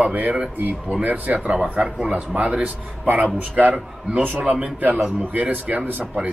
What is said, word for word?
a ver y ponerse a trabajar con las madres para buscar no solamente a las mujeres que han desaparecido,